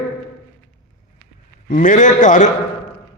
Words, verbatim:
ਮੇਰੇ ਘਰ